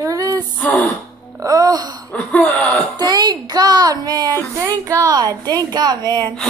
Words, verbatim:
There it is. Oh, thank God, man. Thank God. Thank God, man.